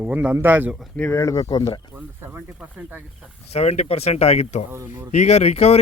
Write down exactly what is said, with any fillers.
ಒಂದು ಅಂದಾಜು ನೀವು ಹೇಳಬೇಕು ಅಂದರೆ ಒಂದು ಸೆವೆಂಟಿ ಪರ್ಸೆಂಟ್ ಆಗಿತ್ತು ಸರ್ ಸೆವೆಂಟಿ ಪರ್ಸೆಂಟ್ ಆಗಿತ್ತು ಈಗ ರಿಕವರಿ